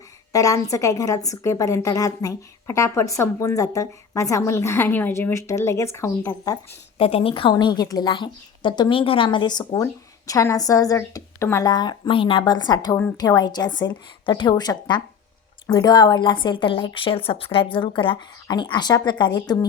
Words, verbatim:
तर आमचं काही घरात सुकेपर्यंत राहत नाही, फटाफट संपून जातं. माझा मुलगा आणि माझे मिस्टर लगेच खाऊन टाकतात, तर त्यांनी खाऊनही घेतलेलं आहे. तर तुम्ही घरामध्ये सुकवून छान असं जर तुम्हाला महिनाभर साठवून ठेवायचे असेल तर ठेवू शकता. व्हिडिओ आवडला असेल तर लाईक शेअर सबस्क्राईब जरूर करा आणि अशा प्रकारे तुम्ही